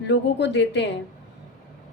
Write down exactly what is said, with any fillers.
लोगों को देते हैं।